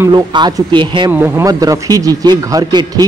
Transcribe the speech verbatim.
हम लोग आ चुके हैं मोहम्मद रफ़ी जी के घर के ठीक